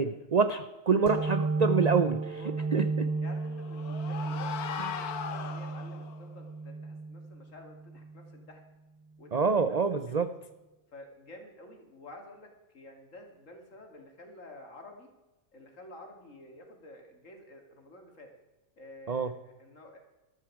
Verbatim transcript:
واضحه، كل مره اضحك اكتر من الاول. اه اه بالظبط. فجامد قوي. وعايز اقول لك يعني ده ده السبب اللي خلى عربي اللي خلى عربي ياخد جايزه رمضان اللي فات. اه انه